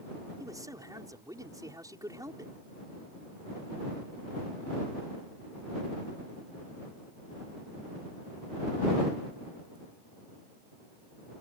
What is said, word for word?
He was so handsome, we didn't see how she could help it.